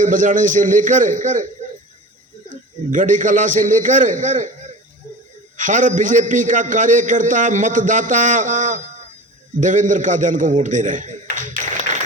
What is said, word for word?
बजाने से लेकर गढ़ी कला से लेकर हर बीजेपी का कार्यकर्ता मतदाता देवेंद्र कादियान को वोट दे रहे हैं।